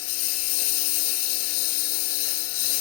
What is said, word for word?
(no speech)